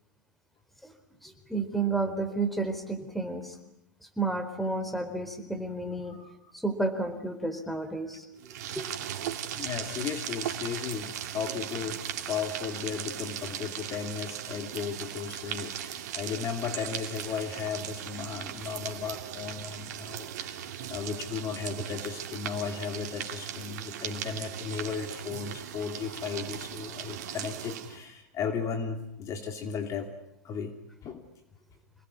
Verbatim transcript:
Speaking of the futuristic things, smartphones are basically mini supercomputers nowadays. Yeah, seriously, it's crazy how people powerful they become compared to ten years ago because uh, I remember ten years ago I have the smart normal bar phone now, uh, which do not have the touch screen. Now I have the touch screen with the internet enabled phone four G, five G, so I connected everyone just a single tap away.